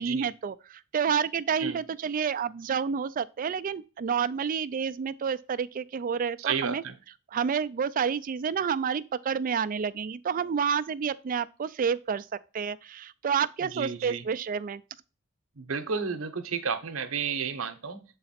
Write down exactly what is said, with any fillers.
जी, हैं तो। त्योहार के टाइम पे हुँ, तो चलिए अप्स डाउन हो सकते हैं, लेकिन नॉर्मली डेज़ में तो इस तरीके के हो रहे हैं, तो सही हमें बात है। हमें वो सारी चीज़ें ना हमारी पकड़ में आने लगेंगी, तो हम वहाँ से भी अपने आप को सेव कर सकते हैं। तो आप क्या जी, सोचते हैं जी। इस विषय में? बिल्कुल, बिल्कुल ठीक कहा आपने, मैं भी यही मानता हूँ।